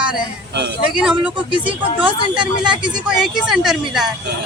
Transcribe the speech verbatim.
आ रहे हैं, लेकिन हम लोग को किसी को दो सेंटर मिला है, किसी को एक ही सेंटर मिला है।